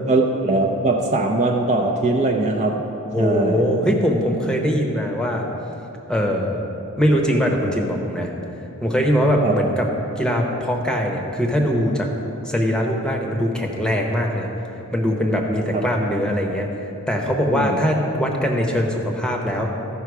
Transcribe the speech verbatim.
ก็เหลือแบบสามวันต่ออาทิตย์อะไรเงี้ยครับโอ้โหใช่เฮ้ยผมผมเคยได้ยินมาว่าเออไม่รู้จริงป่ะแต่คุณทินบอกผมนะผมเคยได้ยินมาว่าแบบเหมือนกับครับกีฬาเพาะกายเนี่ยคือถ้าดูจากสรีระรูปร่างเนี่ยมันดูแข็งแรงมากเลยมันดูเป็นแบบมีแต่ครับกล้ามเนื้ออะไรเงี้ยแต่เขาบอกว่าถ้าวัดกันในเชิงสุขภาพแล้ว